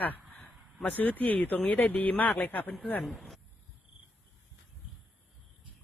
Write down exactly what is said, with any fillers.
ค่ะมาซื้อที่อยู่ตรงนี้ได้ดีมากเลยค่ะเพื่อนๆ